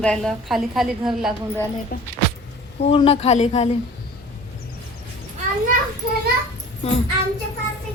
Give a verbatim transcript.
राहिलं खाली खाली घर लागून राहिले पण पूर्ण खाली खाली.